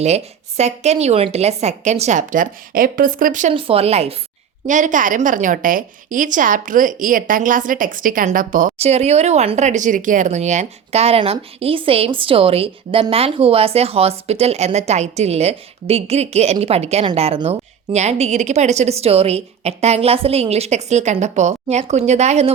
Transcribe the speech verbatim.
ലെ സെക്കൻഡ് യൂണിറ്റിലെ second chapter A prescription four life. ഞാനൊരു കാര്യം പറഞ്ഞോട്ടെ, ഈ ചാപ്റ്റർ ഈ എട്ടാം ക്ലാസ്സിലെ ടെക്സ്റ്റ് കണ്ടപ്പോൾ ചെറിയൊരു വണ്ടർ അടിച്ചിരിക്കുകയായിരുന്നു ഞാൻ. കാരണം ഈ same story the man who was A hospital എന്ന ടൈറ്റിലിൽ ഡിഗ്രിക്ക് എനിക്ക് പഠിക്കാനുണ്ടായിരുന്നു. ഞാൻ ഡിഗ്രിക്ക് പഠിച്ചൊരു സ്റ്റോറി എട്ടാം ക്ലാസ്സിലെ ഇംഗ്ലീഷ് ടെക്സ്റ്റിൽ കണ്ടപ്പോൾ ഞാൻ കുഞ്ഞതായി ഒന്ന്